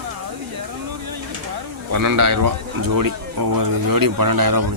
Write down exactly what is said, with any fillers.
பன்னெண்டாயிரம் ரூபா ஜோடி, ஒவ்வொரு ஜோடியும் பன்னெண்டாயிரம் ரூபா.